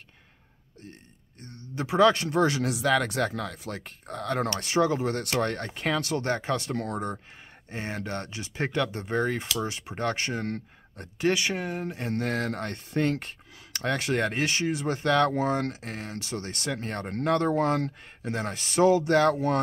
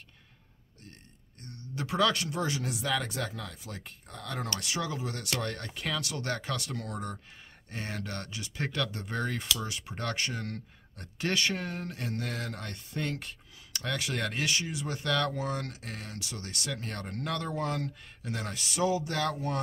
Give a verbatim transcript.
the production version is that exact knife. Like, I don't know, I struggled with it, so I, I canceled that custom order and uh, just picked up the very first production edition. And then I think I actually had issues with that one, and so they sent me out another one, and then I sold that one.